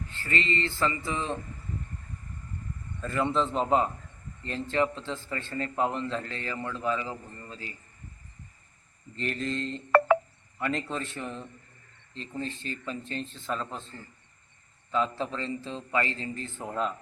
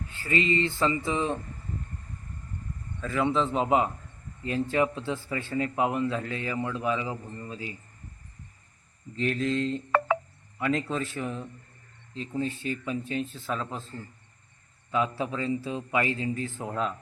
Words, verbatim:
श्री संत रामदास बाबा यांच्या पदस्पर्शाने पावन झालेल्या या मडबारगाव भूमीमध्ये गेली अनेक वर्ष एकोणीसशे पंच्याऐंशी सालापासून तर आत्तापर्यंत पायी दिंडी सोहळा